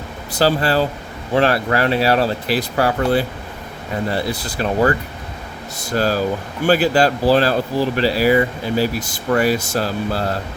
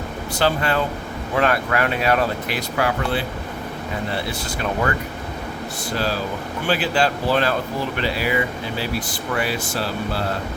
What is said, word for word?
somehow we're not grounding out on the case properly, and uh, it's just gonna work. So I'm gonna get that blown out with a little bit of air and maybe spray some uh,